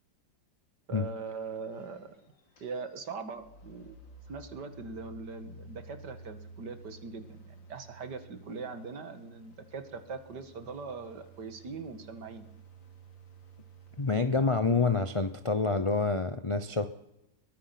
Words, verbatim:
مم. آه، هي صعبة، وفي نفس الوقت ال- ال- الدكاترة كانت في الكلية كويسين جدا. يعني أحسن حاجة في الكلية عندنا إن الدكاترة بتاعت كلية الصيدلة كويسين ومسمعين. ما هي الجامعة عموما عشان تطلع اللي هو ناس شاطرة،